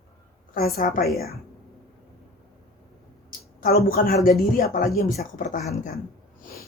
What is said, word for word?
rasa apa ya, kalau bukan harga diri apalagi yang bisa aku pertahankan.